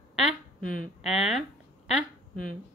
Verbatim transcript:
a, m, a, a, m.